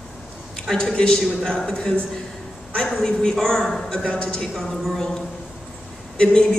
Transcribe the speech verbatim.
I took issue with that because I believe we are about to take on the world. It may be